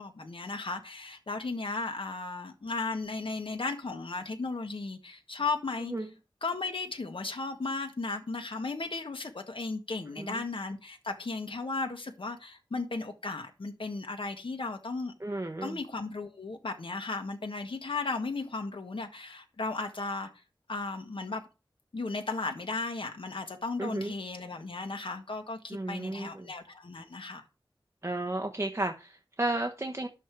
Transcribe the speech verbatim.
อกแบบเนี้ยนะคะ แล้วทีเนี้ย อ่า งานใน ใน ในด้านของ อ่า เทคโนโลยีชอบไหม? อือฮึ ก็ไม่ได้ถือว่าชอบมากนักนะคะ ไม่ ไม่ได้รู้สึกว่าตัวเองเก่งในด้านนั้น แต่เพียงแค่ว่ารู้สึกว่ามันเป็นโอกาส มันเป็นอะไรที่เราต้อง อืต้องม มีความรู้แบบเนี้ยค่ะ มันเป็นอะไรที่ถ้าเราไม่มีความรู้เนี่ย เราอาจจะ อ่า เหมือนแบบอยู่ในตลาดไม่ได้อะ มันอาจจะต้องอโือฮดนเท ึ อะไรแบบเนี้ยนะคะ ก็ ก็คอืิดไปในแถว แนม วทางนั้นน่ะค่ะ อ๋อ โอเคค่ะ เอ่อ จริง ๆ